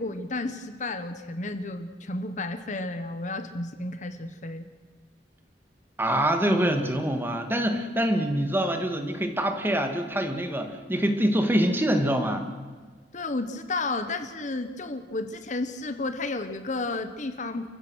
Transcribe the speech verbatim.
我一旦失败了，我前面就全部白费了呀，我要重新开始飞。啊，这个会很折磨吗？但是但是你你知道吗？就是你可以搭配啊，就是它有那个你可以自己做飞行器的，你知道吗？对，我知道，但是就我之前试过，它有一个地方